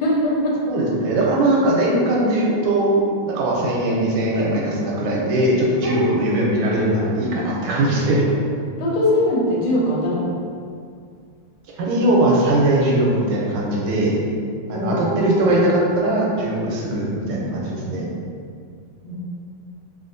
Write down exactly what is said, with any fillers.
そうですね。だからまあなんか年間で言うと、なんかまあせんえん、にせんえんくらいマイナスなくらいで、ちょっとじゅうおくの夢を見られるんならいいかなって感じで。ロトセブンってじゅうおく当たるの？キャリーオーバー最大じゅうおくみたいな感じで、あの、当たってる人がいなかったらじゅうおくするみたいな感じですね。うん